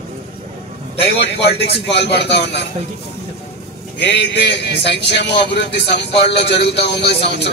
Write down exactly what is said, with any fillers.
Divert politics పాల్పడతా ఉన్నారు. ఏ అయితే సంక్షేమ అభివృద్ధి సంపాడులో జరుగుతూ ఉందో ఈ సంవత్సరం